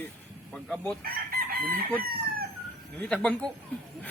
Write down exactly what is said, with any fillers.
Pag-abot, nilingkod, nilitag bangko.